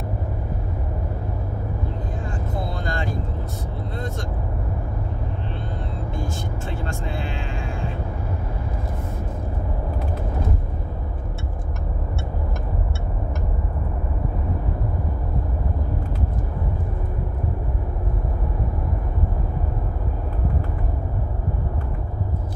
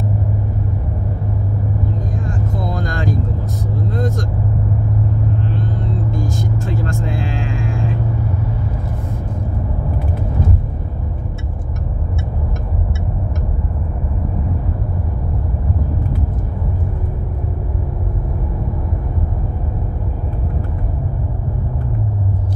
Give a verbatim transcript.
コーナーリングもスムーズ、うーんビシッといきますね。